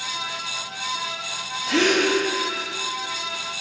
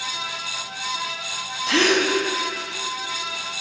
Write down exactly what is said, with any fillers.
(no speech)